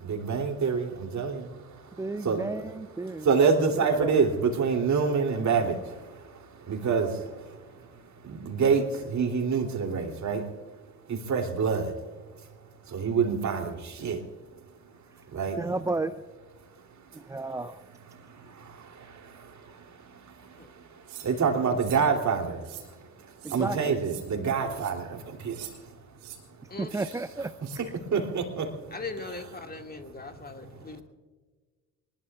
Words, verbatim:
Big Bang Theory, I'm telling you. Big so, Bang Theory. So let's decipher this between Newman and Babbage. Because Gates, he, he new to the race, right? He fresh blood. So he wouldn't find him shit. Right? Yeah, but yeah. They talking about the Godfather. Exactly. I'm gonna change this. The Godfather of computing. Mm. I didn't know they called that man the Godfather.